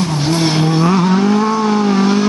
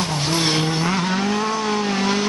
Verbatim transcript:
(no speech)